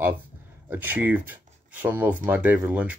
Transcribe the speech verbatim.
I've achieved some of my David Lynch